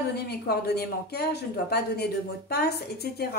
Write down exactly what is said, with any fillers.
donner mes coordonnées bancaires, je ne dois pas donner de mot de passe, et cetera.